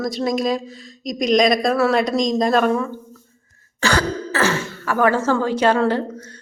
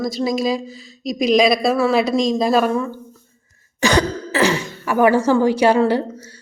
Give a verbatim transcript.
എന്ന് വെച്ചിട്ടുണ്ടെങ്കിൽ ഈ പിള്ളേരൊക്കെ നന്നായിട്ട് നീന്താൻ ഇറങ്ങും, അപകടം സംഭവിക്കാറുണ്ട്.